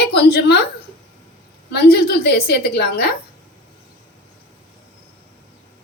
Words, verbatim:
கொஞ்சமாக மஞ்சள் தூள் சேர்த்துக்கலாங்க.